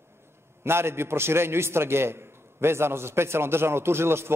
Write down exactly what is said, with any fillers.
naredbi o proširenju istrage vezano za specijalno državno tužilaštvo.